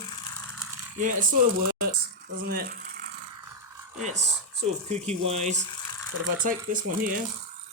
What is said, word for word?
Yeah, it sort of works, doesn't it? It's sort of kooky wise, but if I take this one here,